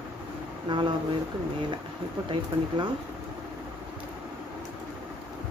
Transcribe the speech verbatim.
நாலாவது வயருக்கு மேலே. இப்போ டைட் பண்ணிக்கலாம்.